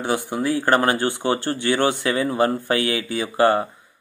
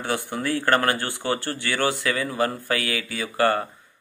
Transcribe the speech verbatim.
వస్తుంది. ఇక్కడ మనం చూసుకోవచ్చు zero seven one five eight యొక్క